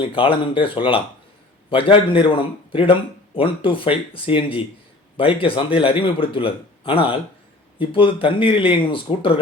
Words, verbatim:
காலம் என்றே சொல்லலாம். பஜாஜ் நிறுவனம் freedom one two five CNG பைக்கை சந்தையில் அறிமுகப்படுத்தியுள்ளது. ஆனால் இப்போது தண்ணீரில் இயங்கும் ஸ்கூட்டர்கள்